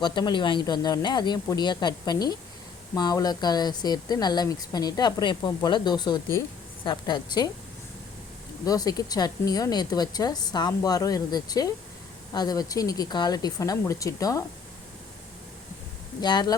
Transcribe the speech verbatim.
கொத்தமல்லி வாங்கிட்டு வந்தோடனே அதையும் பொடியாக கட் பண்ணி மாவில் க சேர்த்து நல்லா மிக்ஸ் பண்ணிவிட்டு அப்புறம் எப்பவும் போல் தோசை ஊற்றி சாப்பிட்டாச்சு. தோசைக்கு சட்னியும் நேற்று வச்ச சாம்பாரும் இருந்துச்சு. அதை வச்சு இன்றைக்கி காலை டிஃபனை முடிச்சிட்டோம். யாரெல்லாம்